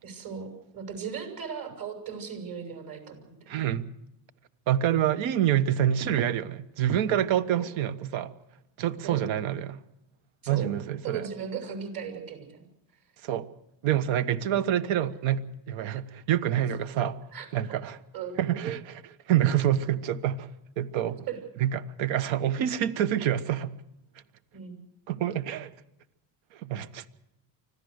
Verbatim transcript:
え、そう。なんか自分から香ってほしい匂いではないと思ってる。うん。わかるわ。いい匂いってさ、に種類あるよね。自分から香ってほしいのとさ、ちょっとそうじゃないのあるやん。マジむずい、そう。たそれ。だ自分が嗅ぎたいだけみたいな。そう。でもさ、なんか一番それテロ、なんか、やばいやばい。よくないのがさ、なんか うん。変な言葉作っちゃった。えっと、なんか、だからさ、お店行った時はさ、うん。ごめん。